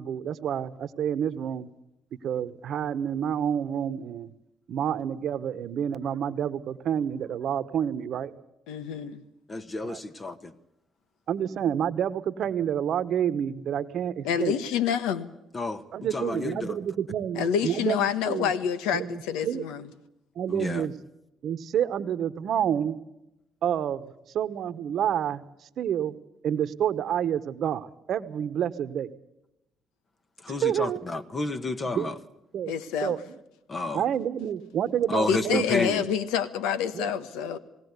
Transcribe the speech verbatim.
That's why I stay in this room, because hiding in my own room and marting together and being around my devil companion that Allah appointed me, right? Mm-hmm. That's jealousy talking. I'm just saying, my devil companion that Allah gave me that I can't escape. At least you know. Oh, I'm talking about your devil. At least you know I know why you're attracted to this room. I yeah. just, we sit under the throne of someone who lie, steal, and distort the ayahs of God every blessed day. Who's he talking about? Who's this dude talking about? Himself. Oh. I ain't got me. One thing about oh, his companion. He talk about himself, so.